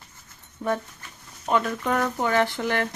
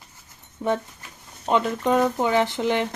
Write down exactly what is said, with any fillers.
but order করার পরে আসলে